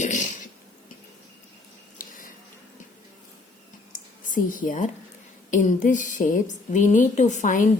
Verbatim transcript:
See here, in these shapes we need to find